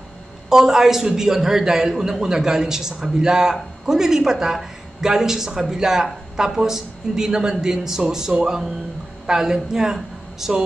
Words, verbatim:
All eyes would be on her dahil unang-una galing siya sa kabila. Kung lilipat ha, galing siya sa kabila. Tapos, hindi naman din so-so ang talent niya. So,